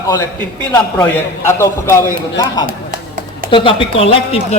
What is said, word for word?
oleh pimpinan proyek atau pegawai rumahan, tetapi kolektif